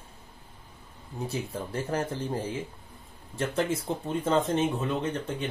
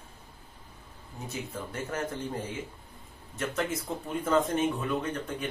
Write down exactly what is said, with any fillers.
नीचे की तरफ देख रहे हैं, तली में है ये। जब तक इसको पूरी तरह से नहीं घोलोगे, जब तक ये